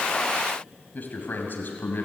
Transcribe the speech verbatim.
Mister Francis permitted